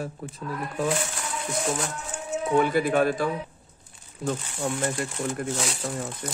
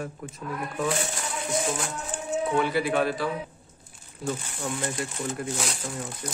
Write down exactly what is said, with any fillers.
कुछ नहीं लिखा हुआ। इसको मैं खोल के दिखा देता हूँ। लो अब मैं इसे खोल के दिखा देता हूँ यहाँ से।